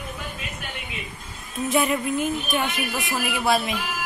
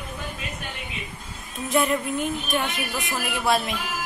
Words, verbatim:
तुम जा रहे अभी नहीं, तो फिर बस सोने के बाद में।